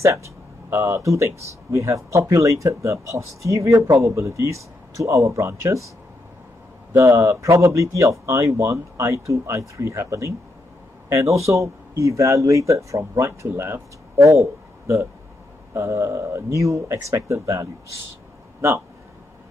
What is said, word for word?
accept uh, two things. We have populated the posterior probabilities to our branches, the probability of I one, I two, I three happening, and also evaluated from right to left all the uh, new expected values. Now,